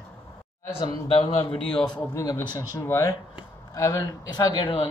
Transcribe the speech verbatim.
As I'm done my video of opening up the extension wire, I will, if I get one